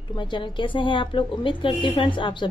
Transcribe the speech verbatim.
To my channel. कैसे हैं आप लोग? उम्मीद करती हूँ फ्रेंड्स आप सब